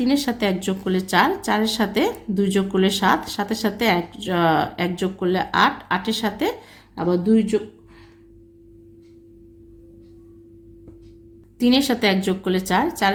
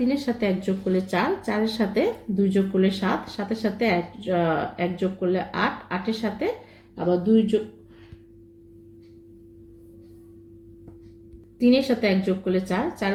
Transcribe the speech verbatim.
তিনের সাথে এক যোগ করলে চার, চারের সাথে দুই যোগ করলে সাত, সাতের সাথে এক এক যোগ করলে আট, আটের সাথে আবার দুই যোগ তিনের সাথে এক যোগ করলে চার, চার